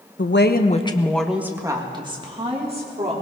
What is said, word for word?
The way in which mortals practice pious fraud